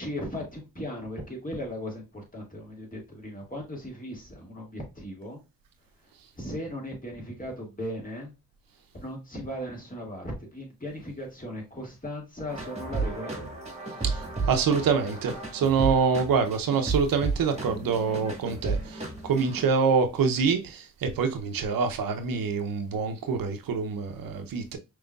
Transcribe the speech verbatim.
e fatti un piano, perché quella è la cosa importante, come ti ho detto prima, quando si fissa un obiettivo, se non è pianificato bene, non si va da nessuna parte. Pianificazione e costanza sono la regola. Assolutamente, sono, guarda, sono assolutamente d'accordo con te. Comincerò così e poi comincerò a farmi un buon curriculum vitae.